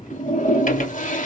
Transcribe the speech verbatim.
(no speech)